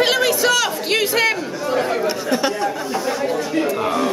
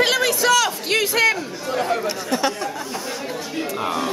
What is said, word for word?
Pillowy soft, use him!